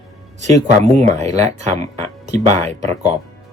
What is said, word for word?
ชื่อความมุ่งหมายและคำอธิบายประกอบ